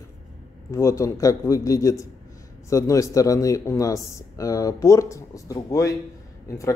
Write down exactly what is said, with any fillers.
Вот он как выглядит. С одной стороны у нас э, порт, с другой инфракоммуникация.